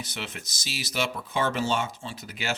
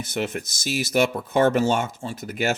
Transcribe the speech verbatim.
So if it's seized up or carbon locked onto the gas